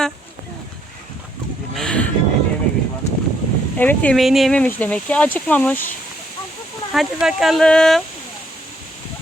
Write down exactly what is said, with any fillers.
Evet, yemeğini yememiş demek ki. Acıkmamış. Hadi bakalım.